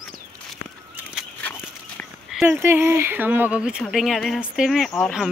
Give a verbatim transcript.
चलते हैं, अम्मा को भी छोड़ेंगे आधे रास्ते में और हम